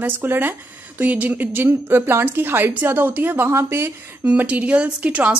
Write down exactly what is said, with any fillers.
vascular हैं, तो ये जिन जिन प्लांट्स की हाइट ज़्यादा होती है वहाँ पे मटेरियल्स की ट्रांस